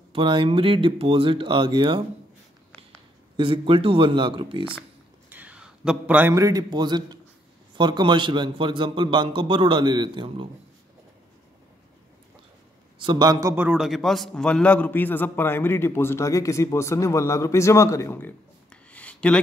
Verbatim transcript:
Primary deposit आ गया is equal to one lakh rupees. The primary deposit for commercial bank, for example bank of Baroda ले लेते हैं हम लोग। सो बैंक ऑफ बड़ौदा के पास one lakh rupees as a primary deposit आ गया, किसी पर्सन ने वन लाख रुपीज़ जमा करे होंगे।